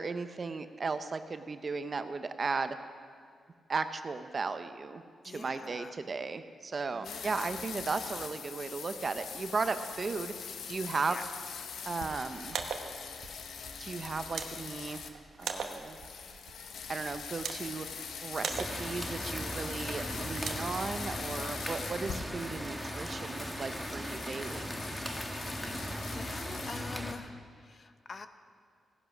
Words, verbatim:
anything else I could be doing that would add actual value to yeah. my day to day. So yeah, I think that that's a really good way to look at it. You brought up food. Do you have, um, do you have like any, uh, I don't know, go-to recipes that you really lean on, or what, what does food and nutrition look like for you daily? Um, I,